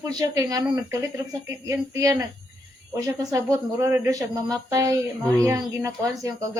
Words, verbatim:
po siya kay nganong nagkalit og sakit yang tiyan, o siya kasabot mura ra daw siya mamatay, mayang ginakuan siyang